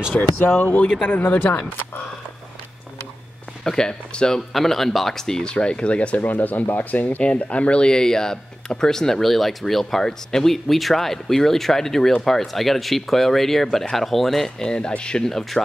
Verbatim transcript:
So we'll get that at another time. Okay, so I'm gonna unbox these, right? Because I guess everyone does unboxings. And I'm really a, uh, a person that really likes real parts. And we, we tried, we really tried to do real parts. I got a cheap coil radiator, but it had a hole in it, and I shouldn't have tried.